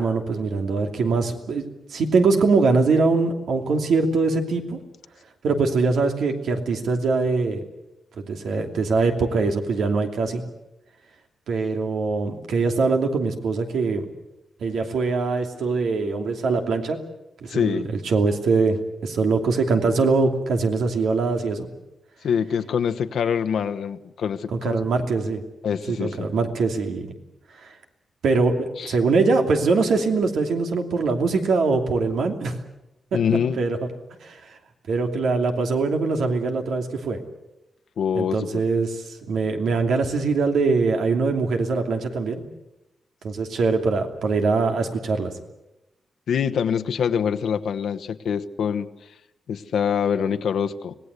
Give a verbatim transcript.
Mano, pues mirando a ver qué más. eh, Sí tengo es como ganas de ir a un, a un concierto de ese tipo, pero pues tú ya sabes que, que artistas ya de, pues de, ese- de esa época y eso pues ya no hay casi. Pero que ella estaba hablando con mi esposa que ella fue a esto de Hombres a la Plancha, que es el, Sí, el show este de estos locos que cantan solo canciones así, baladas y eso. sí, que es con este Carol Mar, con ese, Con ¿cómo se Carol llama? Márquez, sí. Ese, Sí, sí, con Carol sí. Márquez y... Pero según ella, pues yo no sé si me lo está diciendo solo por la música o por el man, Ujú. pero, pero que la, la pasó bueno con las amigas la otra vez que fue. Oh, súper. Entonces, me, me dan ganas de ir al de... Hay uno de Mujeres a la Plancha también. Entonces, chévere para, para ir a, a escucharlas. Sí, también escuchaba de Mujeres en la Plancha, que es con esta Verónica Orozco.